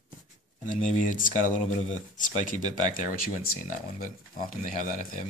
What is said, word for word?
And then maybe it's got a little bit of a spiky bit back there, which you wouldn't see in that one, but often they have that if they have